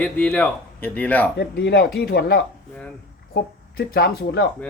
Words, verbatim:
เฮ็ดดีแล้วเฮ็ดดีแล้วเฮ็ดดีแล้วที่ถ่วนแล้วแม่นครบสิบสามสูตรแล้วแม่